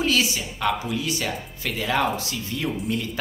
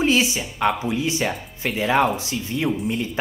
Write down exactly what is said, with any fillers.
polícia. A Polícia Federal, Civil, Militar,